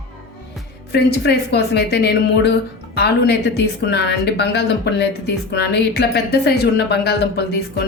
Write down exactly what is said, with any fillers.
French fries కోసం అయితే నేను మూడు ఆలూనైతే తీసుకున్నానండి, బంగాళదుంపలను అయితే తీసుకున్నాను. ఇట్లా పెద్ద సైజు ఉన్న బంగాళదుంపలు తీసుకొని